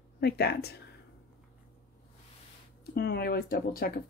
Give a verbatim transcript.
like that. And I always double check, of